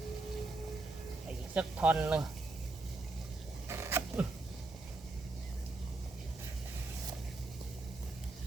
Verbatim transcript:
อีกสักท่อนหนึ่ง